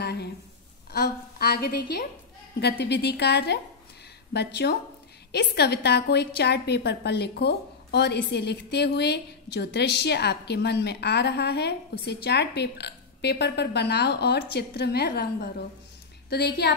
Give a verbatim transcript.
है। अब आगे देखिए गतिविधि कार्य। बच्चों, इस कविता को एक चार्ट पेपर पर लिखो और इसे लिखते हुए जो दृश्य आपके मन में आ रहा है उसे चार्ट पेपर पर बनाओ और चित्र में रंग भरो। तो देखिए आप